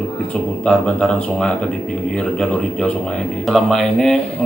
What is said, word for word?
di seputar bantaran sungai atau di pinggir jalur hijau sungai ini. Selama ini